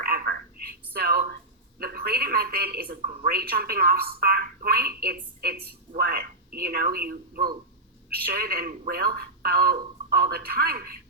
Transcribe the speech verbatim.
forever. So the Plate It method is a great jumping off spot point. It's it's what, you know, you will should and will follow all the time.